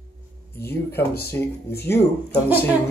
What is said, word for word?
you come to see, if you come to see